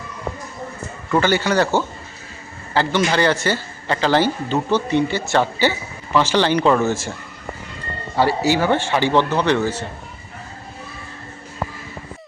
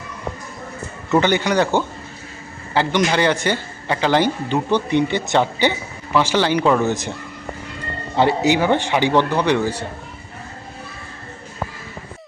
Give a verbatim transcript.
Total এখানে দেখো একদম ধারে আছে একটা লাইন, দুটো, তিনটে, চারটে, পাঁচটা লাইন করা রয়েছে, আর এইভাবে সারিবদ্ধভাবে রয়েছে।